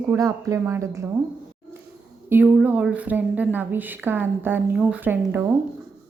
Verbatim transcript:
ಕೂಡ ಅಪ್ಲೈ ಮಾಡಿದ್ಲು. ಇವಳು ಅವಳ ಫ್ರೆಂಡ್ ನವಿಷ್ಕಾ ಅಂತ ನ್ಯೂ ಫ್ರೆಂಡು.